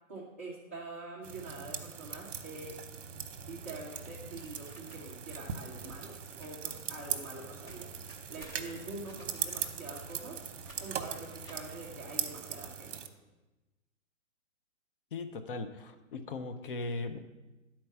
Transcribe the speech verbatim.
con esta millonada de personas eh, literalmente viviendo sin que me hiciera algo malo, o pues, algo malo no sabía. En el mundo pasan demasiadas cosas como para justificar de que hay demasiada gente. Sí, total. Y como que